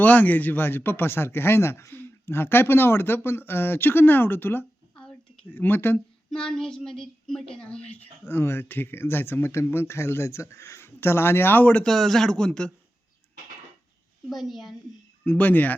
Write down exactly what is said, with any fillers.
वांग्याची भाजी पप्पा सारखे आहे ना. हा काय पण आवडतं पण चिकन नाही आवडत तुला. मटन नॉन व्हेज मध्ये मटन आवडतं. ठीक आहे जायचं मटन पण खायला जायचं. चला आणि आवडतं झाड कोणतं. बनियान. बनियान